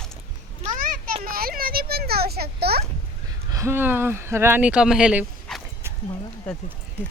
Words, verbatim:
महलमध्ये पण जाऊ शकतो. हा, राणी का महल आहे बघा आता ते